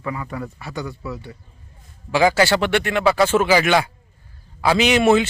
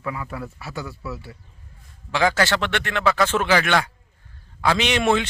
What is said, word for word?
पण हातातच हातातच पळतोय. बघा कशा पद्धतीनं बकासूर घडला. आम्ही मोहिल